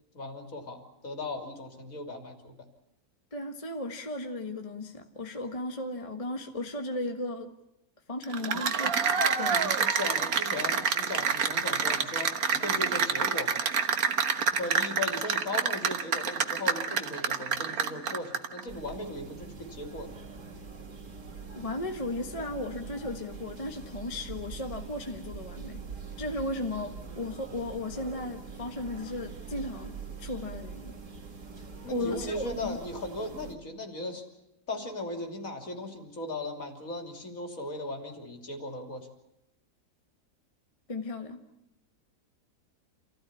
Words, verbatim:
把它们做好，得到一种成就感、满足感。对啊，所以我设置了一个东西啊，我是我刚刚说了呀，我刚刚是我设置了一个房产名字是，对，你想之前，你想你想想过，你说你对这个结果，或者你说你说你高中这个结果，但你之后又不这个结果，你更这个过程，那这个完美主义不就是个结果吗？完美主义虽然我是追求结果，但是同时我需要把过程也做得完美。这是为什么我和我我现在房产问题是经常触发的原因。那你觉得你很多，那你觉得那你觉得到现在为止，你哪些东西你做到了，满足了你心中所谓的完美主义结果和过程？变漂亮。